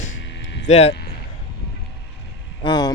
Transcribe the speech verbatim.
that um